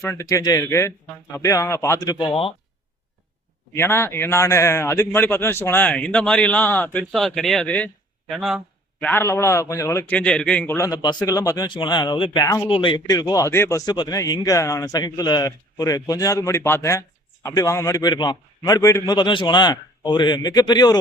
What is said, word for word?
Front change ஆகிருக்கு. அப்படியே வாங்க பார்த்துட்டு போவோம். ஏன்னா நான் அதுக்கு முன்னாடி பார்த்தீங்கன்னு வச்சுக்கோங்களேன், இந்த மாதிரிலாம் பெருசாக கிடையாது. ஏன்னா வேறு லெவலாக கொஞ்சம் லெவலுக்கு சேஞ்ச் ஆகிருக்கு. இங்கே உள்ள அந்த பஸ்ஸுக்கெல்லாம் பார்த்தீங்கன்னு வச்சுக்கோங்களேன், அதாவது பெங்களூரில் எப்படி இருக்கோ அதே பஸ்ஸு பார்த்தீங்கன்னா இங்கே நான் சமீபத்தில் ஒரு கொஞ்ச நேரத்துக்கு முன்னாடி பார்த்தேன். அப்படியே வாங்க முன்னாடி போயிருக்கலாம். முன்னாடி போயிட்டு இருக்கும்போது பார்த்தீங்கன்னு வச்சுக்கோங்களேன், ஒரு மிகப்பெரிய ஒரு